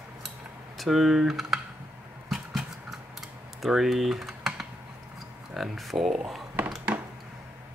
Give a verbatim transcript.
two, three, and four.